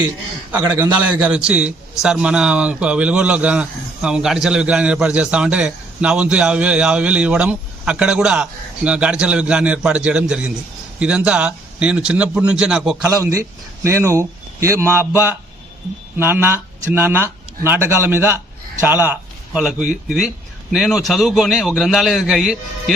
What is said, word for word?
అక్కడ గ్రంథాలయ గారు వచ్చి సార్ మన వెలుగూరులో గాడిచెర్ల విగ్రహాన్ని ఏర్పాటు చేస్తామంటే నా వంతు యాభై యాభై వేలు ఇవ్వడం, అక్కడ కూడా గాడిచెర్ల విగ్రహాన్ని ఏర్పాటు చేయడం జరిగింది. ఇదంతా నేను చిన్నప్పటి నుంచే నాకు ఒక కళ ఉంది. నేను ఏ మా అబ్బా నాన్న చిన్నాన్న నాటకాల మీద చాలా వాళ్ళకు ఇది నేను చదువుకొని ఒక గ్రంథాలయానికి అయ్యి